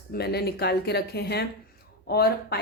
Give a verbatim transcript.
मैंने निकाल के रखे हैं और